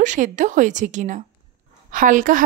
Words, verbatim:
সেদ্ধ হয়েছে কিনা। হালকা